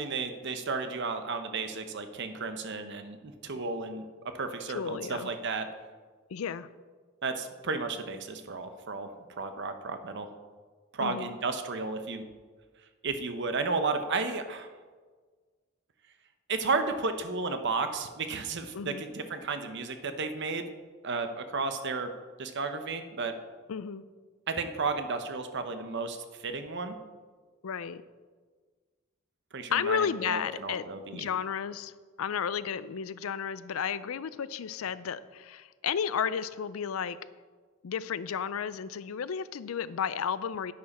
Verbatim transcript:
they they started you out on the basics like King Crimson and Tool and a Perfect Circle and Tool, stuff yeah. like that. Yeah. That's pretty much the basis for all for all prog rock, prog metal, prog Mhm. industrial, if you if you would. I know a lot of I it's hard to put Tool in a box because of the Mhm. different kinds of music that they've made uh, across their discography, but Mhm. I think prog industrial is probably the most fitting one. Right. Pretty sure I'm Nine really Inch Nails bad can at also be. genres. I'm not really good at music genres, but I agree with what you said that any artist will be like different genres, and so you really have to do it by album or